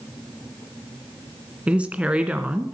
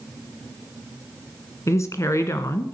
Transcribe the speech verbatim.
is carried on.